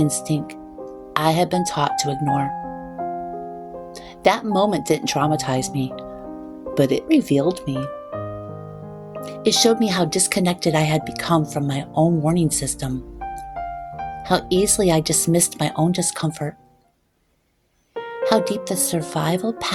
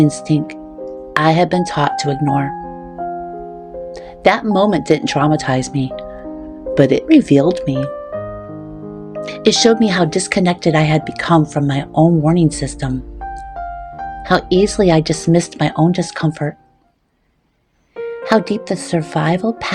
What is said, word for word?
instinct I had been taught to ignore. That moment didn't traumatize me, but it revealed me. It showed me how disconnected I had become from my own warning system, how easily I dismissed my own discomfort, how deep the survival pattern